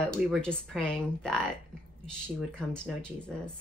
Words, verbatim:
We were just praying that she would come to know Jesus.